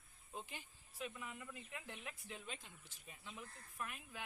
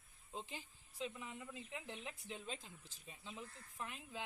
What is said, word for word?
Okay so இப்போ நான் என்ன பண்ணியிருக்கேன், டெல் எக்ஸ் டெல் ஒய் கண்டுபிடிச்சிருக்கேன். நம்மளுக்கு ஃபைண்ட்